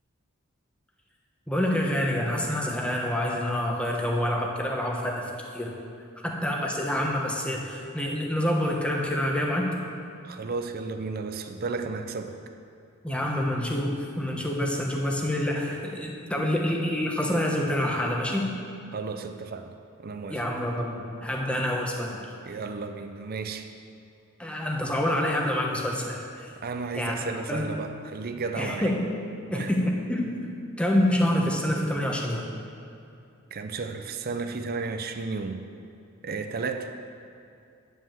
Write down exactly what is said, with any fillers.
بقول لك يا غالي، انا حاسس ان انا زهقان وعايز ان انا اغير جو والعب كده العب فيها تفكير، حتى اسئله عامه بس. ن- ن- نظبط الكلام كده، جاي معاك. خلاص يلا بينا، بس خد بالك انا هكسبك. يا عم اما نشوف اما نشوف بس نشوف بس مين اللي طب اللي اللي خسران لازم تاني على حاله، ماشي؟ خلاص اتفقنا، انا يا موافق. عم يلا بينا. هبدا انا اول سؤال. يلا بينا ماشي. آه، انت صعبان عليا، هبدا معاك بسؤال سهل. انا عايز يعني اسئله سهله بقى، خليك جدع معايا. كم شهر في السنه في ثمانية وعشرين يوم؟ كام شهر في السنه؟ في ثمانية وعشرين يوم. آه، تلاتة.